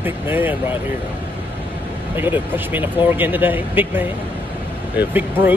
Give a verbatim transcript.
Big man right here. They gonna push me in the floor again today? Big man? If, Big Bruce?